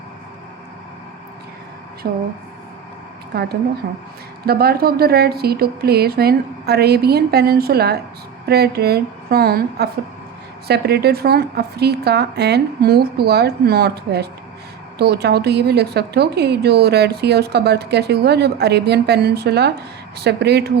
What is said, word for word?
So, the birth of the Red Sea took place when Arabian Peninsula separated from Af- separated from Africa and moved towards northwest. तो चाहो तो ये भी लिख सकते हो कि जो रेड सी है उसका बर्थ कैसे हुआ, जब अरेबियन पेनिनसुला सेपरेट